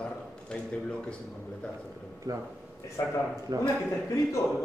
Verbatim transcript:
veinte bloques en completarse. Pero... Claro. Exactamente. Claro. Una vez que está escrito,